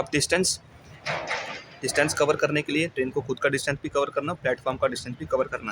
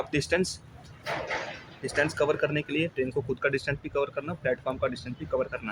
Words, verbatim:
Distance distance cover करने के लिए ट्रेन को खुद का डिस्टेंस भी कवर करना, प्लेटफॉर्म का डिस्टेंस भी कवर करना।